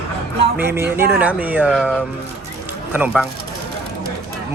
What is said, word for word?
มีมีนี่ด้วยนะมีเอ่อขนมปัง